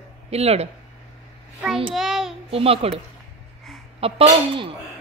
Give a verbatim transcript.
ಇಲ್ಲಿ ನೋಡು, ಉಮ್ಮ ಕೊಡು ಅಪ್ಪ.